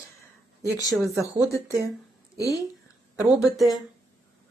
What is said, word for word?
якщо ви заходите і робите